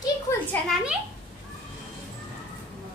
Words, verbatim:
কি খুলছে নানি?